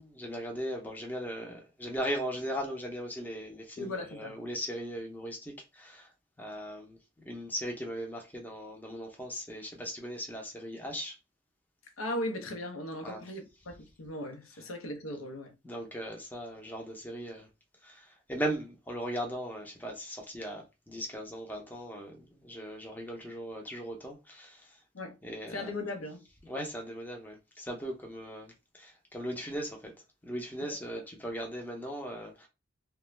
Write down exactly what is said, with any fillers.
J'aime bien regarder, bon, j'aime bien le, j'aime bien rire en général, donc j'aime bien aussi les, les Oui, films voilà, c'est ça. euh, ou les séries euh, humoristiques. Euh, une série qui m'avait marqué dans, dans mon enfance, c'est, je sais pas si tu connais, c'est la série H. Ah oui, mais très bien, on en a encore Voilà. parlé. Ouais, effectivement, ouais. C'est c'est vrai qu'elle est très drôle, ouais. Donc euh, ça, genre de série. euh, Et même en le regardant, euh, je sais pas, c'est sorti il y a dix, quinze ans, vingt ans, euh, je- j'en rigole toujours, euh, toujours autant. Ouais. Et C'est euh, indémodable, hein. ouais, c'est indémodable, ouais. C'est un peu comme, euh, comme Louis de Funès en fait. Louis de Funès, Ouais. euh, tu peux regarder maintenant. euh,